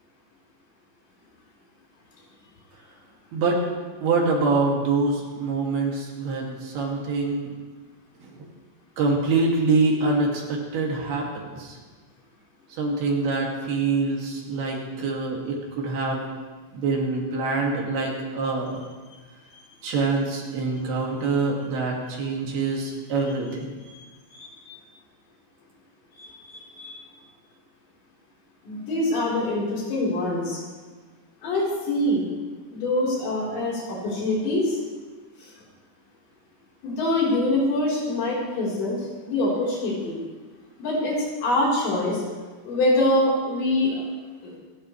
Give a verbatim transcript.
But what about those moments when something completely unexpected happens? Something that feels like uh, it could have been planned, like a chance encounter that changes everything. These are the interesting ones. I see those uh, as opportunities. The universe might present the opportunity, but it's our choice whether we